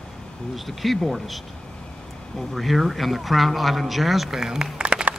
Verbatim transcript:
who is the keyboardist over here in the Crown Island Jazz Band.